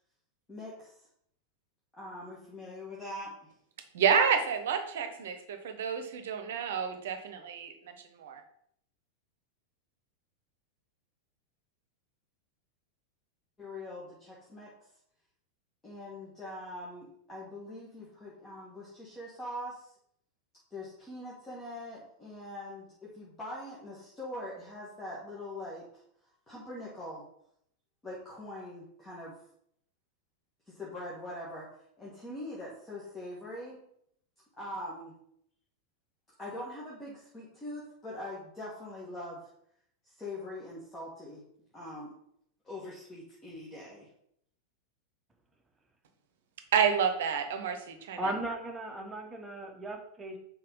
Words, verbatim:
Mix. Um, are you familiar with that? Yes, I love Chex Mix, but for those who don't know, definitely mention more. Cereal, the Chex Mix. And um, I believe you put um, Worcestershire sauce. There's peanuts in it. And if you buy it in the store, it has that little like pumpernickel, like coin kind of piece of bread, whatever. And to me, that's so savory. Um, I don't have a big sweet tooth, but I definitely love savory and salty um, over sweets any day. I love that. Oh, Marcy, chime in. I'm not gonna. I'm not gonna. Yup, Paige.